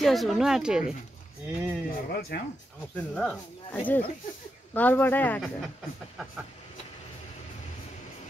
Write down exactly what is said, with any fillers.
yes हुनु आँट्यो अरे ए आउँछ नि ल हजुर घरबाटै आएको